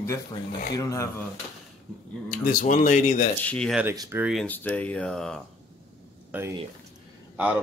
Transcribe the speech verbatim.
different. Like you don't have a. You know, this one lady that she had experienced a uh, a out of